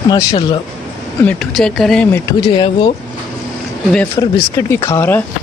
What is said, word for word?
माशाल्लाह। मिट्ठू चेक करें, मिट्ठू जो है वो वेफर बिस्किट भी खा रहा है।